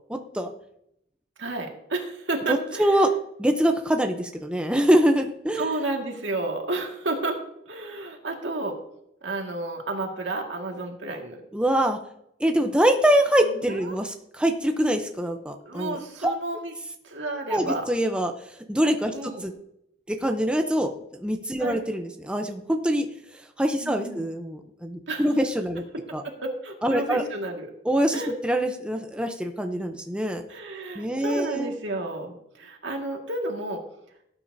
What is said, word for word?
おっと。はい。どっちも月額かなりですけどね。そうなんですよ。あと、あの、アマプラ、アマゾンプライム。うわ、え、でも大体入ってるます入ってるくないすか？なんか、あの、もうそのみっつあれとば。いえば、どれかひとつうん。って感じのやつをみっつやられはい。てるんですね。ああ、じゃ、ほんとに配信サービス、うんうん。もう、あの、プロフェッショナルっていうか、あれ、あ、プロフェッショナル。おおよそ知ってられしららしてる感じなんですね。へそうなんでえ。すよ。あの、というのも